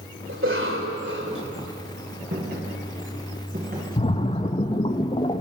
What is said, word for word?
(no speech)